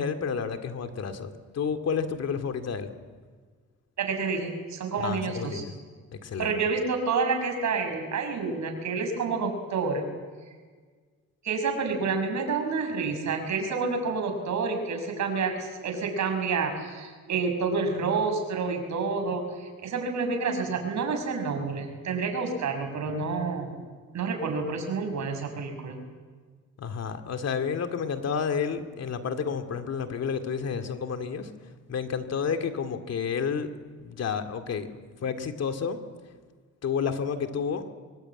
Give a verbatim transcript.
él, pero la verdad que es un actorazo. ¿Tú, cuál es tu película favorita de él? La que te dije, son como Ah, niños Somos dos. Niños. Pero yo he Excelente. visto toda la que está él. Hay una que él es como doctor, que esa película a mí me da una risa, que él se vuelve como doctor y que él se cambia, él se cambia eh, todo el rostro y todo. Esa película es bien graciosa. No me sé el nombre, tendría que buscarlo, pero no, no recuerdo, pero es muy buena esa película. Ajá, o sea, a mí lo que me encantaba de él, en la parte como por ejemplo en la película que tú dices, de Son como niños, me encantó de que como que él ya, ok, fue exitoso, tuvo la fama que tuvo,